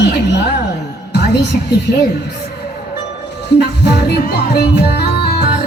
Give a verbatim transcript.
Adishakti Films.